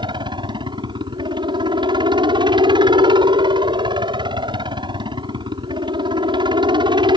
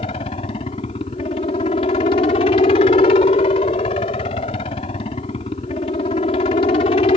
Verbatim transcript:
(no speech)